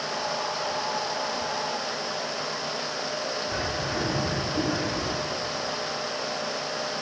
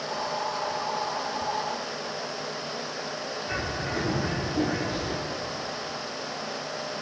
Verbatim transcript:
(no speech)